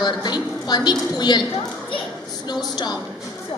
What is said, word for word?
வார்த்தை பனி புயல், ஸ்னோ ஸ்டார்ம்.